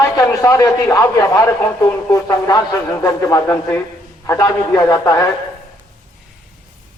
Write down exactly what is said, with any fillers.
के अनुसार यदि अव्यावहारिक हों तो उनको संविधान संशोधन के माध्यम से हटा भी दिया जाता है।